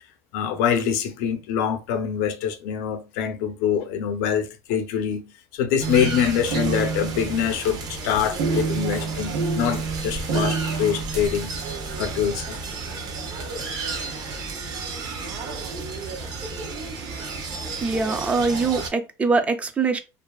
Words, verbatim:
Uh, while disciplined long-term investors, you know, trying to grow, you know, wealth gradually. So this made me understand that a beginner should start with investing, not just fast-paced trading. What you will say? Yeah, uh, you ex- your explanation